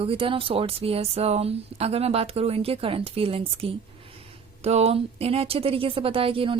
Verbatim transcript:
क्योंकि ten of swords भी है। सो अगर मैं बात करूँ इनके करंट फीलिंग्स की, तो इन्हें अच्छे तरीके से पता है कि इन्होंने